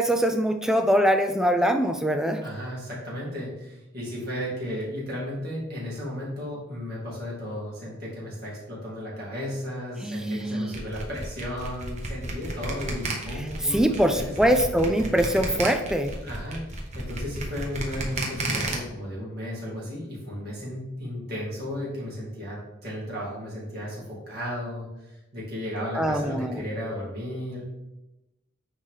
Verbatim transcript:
Pesos es mucho, dólares no hablamos, ¿verdad? Ajá, exactamente. Y sí fue de que, literalmente, en ese momento me pasó de todo. Sentí que me estaba explotando la cabeza, sentí que se me subió la presión, sentí de todo y muy Sí, por fuerte eso. supuesto, una impresión fuerte. Ajá. Entonces, sí fue un un procedimiento como de un mes o algo así, y fue un mes in intenso de que me sentía en el trabajo me sentía sofocado, de que llegaba a la casa, lo que Ah. quería era dormir.